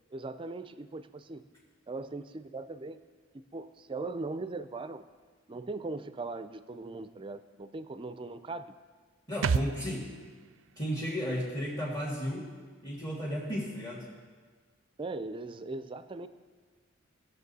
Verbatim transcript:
Exatamente. E, pô, tipo assim, elas têm que se ligar também. E, pô, se elas não reservaram, não tem como ficar lá de todo mundo, tá ligado? Não tem como, não, não, não cabe. Não, como, sim. Quem chega, a gente teria que estar vazio e a gente voltaria a pista, tá ligado? É, ex- exatamente.